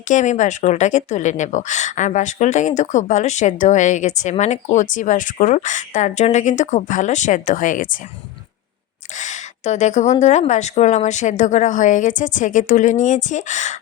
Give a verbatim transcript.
আমি বাঁশকুড়ুলটাকে তুলে নেব। আর বাঁশকুড়ুলটা কিন্তু খুব ভালো সেদ্ধ হয়ে গেছে, মানে কচি বাঁশকুড়ুল, তার জন্য কিন্তু খুব ভালো সেদ্ধ হয়ে গেছে। তো দেখো বন্ধুরা, বাঁশকুড়ুল আমার সেদ্ধ করা হয়ে গেছে, ছেঁকে তুলে নিয়েছি।